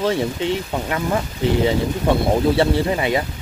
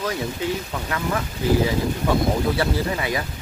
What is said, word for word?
Với những cái phần âm á, thì những cái phần mộ vô danh như thế này á